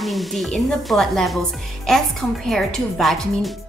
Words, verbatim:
vitamin D in the blood levels as compared to vitamin